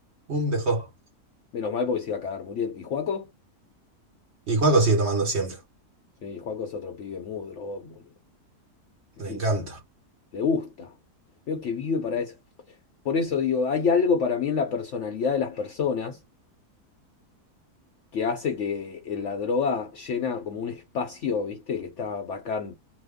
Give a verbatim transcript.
Um, dejó. Menos mal porque se iba a cagar muriendo. ¿Y Juaco? Y Juaco sigue tomando siempre. Sí, Juaco es otro pibe muy drogón, boludo. Le Sí, encanta. le gusta. Veo que vive para eso. Por eso digo, hay algo para mí en la personalidad de las personas que hace que en la droga llena como un espacio, ¿viste? Que está bacán